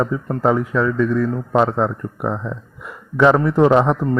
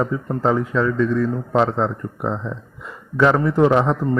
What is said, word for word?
ਵੀ ਪੰਤਾਲੀ ਛਿਆਲੀ ਡਿਗਰੀ ਨੂੰ ਪਾਰ ਕਰ ਚੁੱਕਾ ਹੈ। ਗਰਮੀ ਤੋਂ ਰਾਹਤ